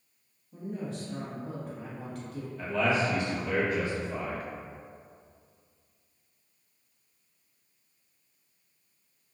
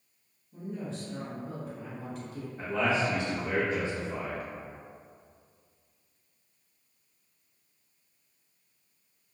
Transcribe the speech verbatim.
Under a strong hook, I want to get. At last he was declared justified.